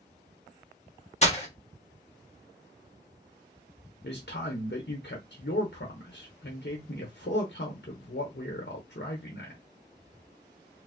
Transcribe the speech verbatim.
It's time that you kept your promise and gave me a full account of what we're all driving at.